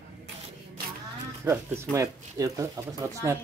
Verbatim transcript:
seratus meter itu apa seratus meter